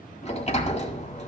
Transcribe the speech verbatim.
(no speech)